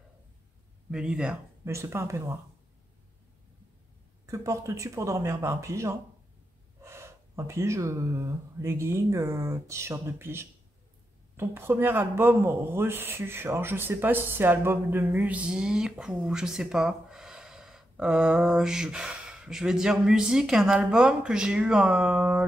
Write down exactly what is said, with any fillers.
Mais l'hiver, mais c'est pas un peignoir. Que portes-tu pour dormir? Bah un pige, hein. Un pige, euh, legging, euh, t-shirt de pige. Ton premier album reçu. Alors je sais pas si c'est album de musique ou je sais pas. Euh, je, je vais dire musique, un album que j'ai eu un...